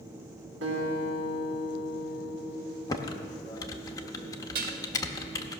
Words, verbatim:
(no speech)